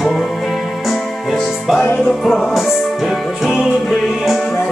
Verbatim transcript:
Yes, by the cross, with the true dream.